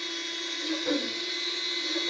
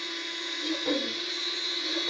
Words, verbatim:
(no speech)